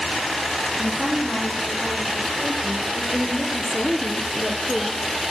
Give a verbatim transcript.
And finalized by August fifteenth, in Sandy, the crew.